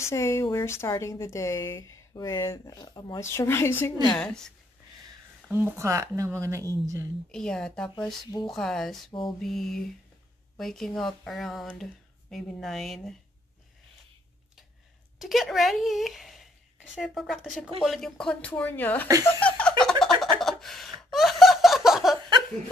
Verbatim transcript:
Say we're starting the day with a moisturizing mask. Ang mukha ng mga na-Indian. Yeah, tapos bukas we'll be waking up around maybe nine to get ready. Kasi pa-practicein ko ulit yung contour niya.